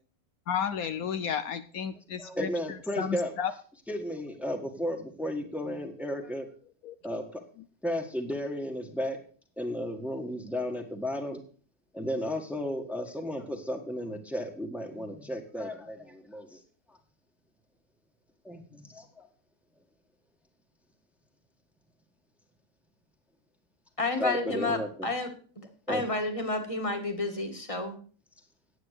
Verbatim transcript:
Hallelujah. I think this Amen. scripture Praise sums God. up. Excuse me, uh, before before you go in, Erica, uh, P- Pastor Darian is back in the room. He's down at the bottom. And then also, uh, someone put something in the chat. We might want to check that and maybe remove it. Thank you. I invited him up. I I invited him up. He might be busy, so